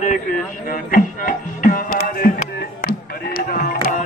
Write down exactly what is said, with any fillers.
Krishna Krishna Krishna Hare Hare Hare Rama